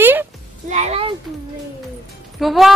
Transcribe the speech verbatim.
Two. Two.